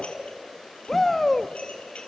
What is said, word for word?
(no speech)